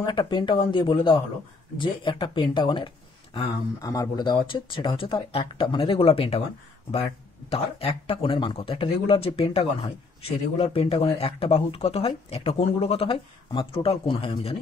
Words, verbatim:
একটা পেন্টাগন দিয়ে বলে দেওয়া হলো যে একটা পেন্টাগনের আমার বলে দেওয়া হচ্ছে সেটা হচ্ছে তার একটা মানে রেগুলার পেন্টাগন বা তার একটা কোণের মান কত। একটা রেগুলার যে পেন্টাগন হয় সেই রেগুলার পেন্টাগনের একটা বাহু কত হয়, একটা কোণগুলো কত হয়, আমার টোটাল কোণ হয় আমি জানি